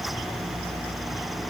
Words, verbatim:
(no speech)